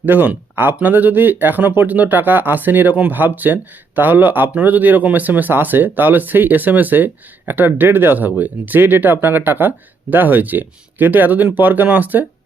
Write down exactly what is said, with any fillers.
দেখুন, আপনাদের যদি এখনও পর্যন্ত টাকা আসেনি এরকম ভাবছেন, তাহলে আপনারা যদি এরকম এস এম এস আসে, তাহলে সেই এস এম এসে একটা ডেট দেওয়া থাকবে, যে ডেটে আপনাকে টাকা দেওয়া হয়েছে। কিন্তু এতদিন পর কেন আসছে?